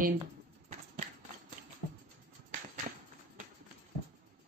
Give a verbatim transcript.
In